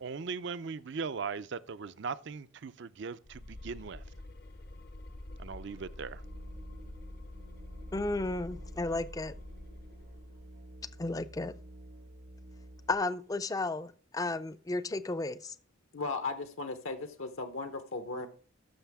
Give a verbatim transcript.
only when we realized that there was nothing to forgive to begin with. And I'll leave it there. Mm, I like it. I like it. Um, Lachelle, um, your takeaways. Well, I just want to say this was a wonderful room.